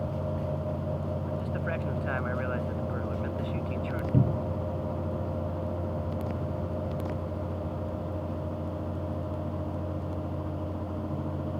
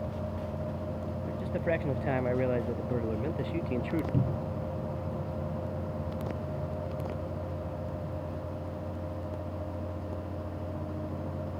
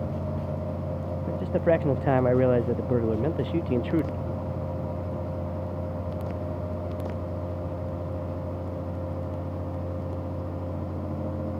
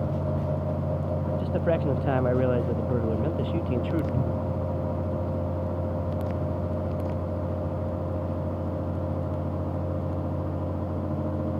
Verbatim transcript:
Just a fraction of time I realized that the burglar meant to shoot the intruder.